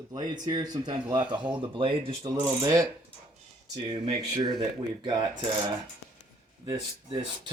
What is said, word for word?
The blades here, sometimes we'll have to hold the blade just a little bit to make sure that we've got uh, this this